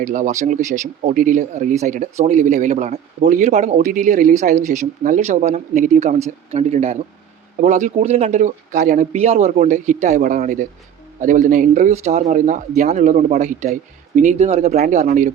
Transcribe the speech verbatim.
ആയിട്ടുള്ള വർഷങ്ങൾക്ക് ശേഷം ഒ ടി ടിയിൽ റിലീസായിട്ടുണ്ട്. സോണി ലിവിൽ അവൈലബിൾ ആണ്. അപ്പോൾ ഈ ഒരു പടം ഒ ടി ടിയിൽ റിലീസായതിനു ശേഷം നല്ലൊരു ശതമാനം നെഗറ്റീവ് കമൻറ്റ്സ് കണ്ടിട്ടുണ്ടായിരുന്നു. അപ്പോൾ അതിൽ കൂടുതലും കണ്ടൊരു കാര്യമാണ് പി ആർ വർക്ക് കൊണ്ട് ഹിറ്റായ പടമാണിത്. അതേപോലെ തന്നെ ഇൻ്റർവ്യൂ സ്റ്റാർ എന്ന് പറയുന്ന ധ്യാൻ ഉള്ളതുകൊണ്ട് പടം ഹിറ്റായി. വിനീത് എന്ന് പറയുന്ന ബ്രാൻഡ് കാരണമാണ് ഈ ഒരു